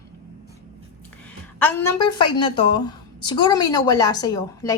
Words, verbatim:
Ang number five na to, siguro may nawala sa'yo. Like,